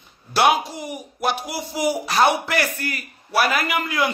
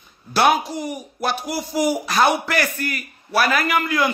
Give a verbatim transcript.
Donc watukufu haupesi wananyamlio